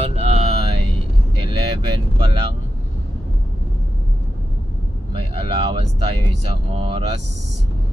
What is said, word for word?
ay eleven pa lang. May allowance tayo isang oras.